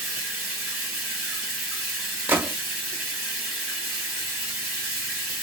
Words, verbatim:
(no speech)